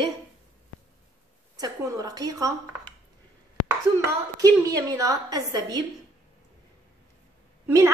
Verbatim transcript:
تكون رقيقة. ثم كمية من الزبيب من